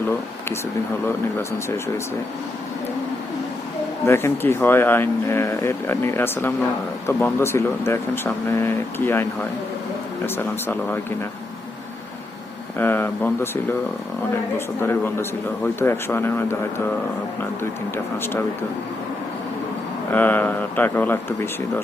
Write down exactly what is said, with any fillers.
হলো কিছুদিন হলো নির্বাচন শেষ হয়েছে, দেখেন কি হয় আইন। এসালাম তো বন্ধ ছিল, দেখেন সামনে কি আইন হয়, এসালাম চালু হয় কিনা। বন্ধ ছিল অনেক বছর ধরে বন্ধ ছিল, হয়তো একশো আইনের মধ্যে হয়তো আপনার দুই তিনটা পাঁচটা হইতো, টাকাও লাগতো বেশি।